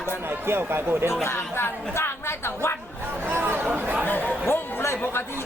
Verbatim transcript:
บ้านไหนเกี่ยวกับโกลเด้นต่างต่างได้แต่วันผมเลยปกติ